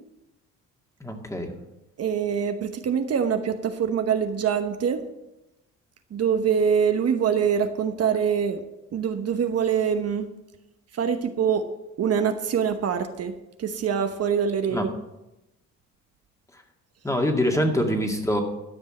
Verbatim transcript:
Ok. E praticamente è una piattaforma galleggiante dove lui vuole raccontare, do- dove vuole mh, fare tipo una nazione a parte, che sia fuori dalle regole. No, no, io di recente ho rivisto